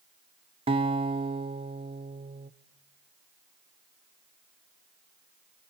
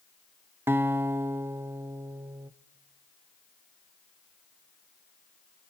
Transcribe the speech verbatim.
(no speech)